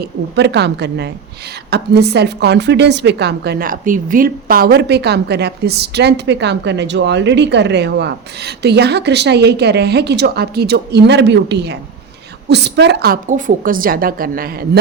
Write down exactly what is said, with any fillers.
ऊपर काम करना है, अपने सेल्फ कॉन्फिडेंस पे काम करना है, अपनी विल पावर पे काम करना है, अपनी स्ट्रेंथ पे काम करना है, जो ऑलरेडी कर रहे हो आप। तो यहाँ कृष्णा यही कह रहे हैं कि जो आपकी जो इनर ब्यूटी है उस पर आपको फोकस ज़्यादा करना है।